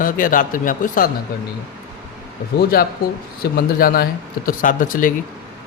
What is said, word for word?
कि रात्रि में आपको साधना करनी है। रोज़ आपको शिव मंदिर जाना है, जब तक साधना चलेगी।